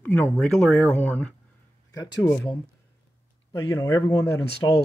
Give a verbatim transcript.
you know, regular air horn. I got two of them. But, you know, everyone that installs